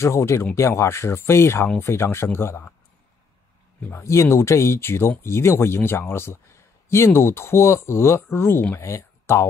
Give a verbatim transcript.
之后这种变化是非常非常深刻的啊，对吧？印度这一举动一定会影响俄罗斯。印度脱俄入美导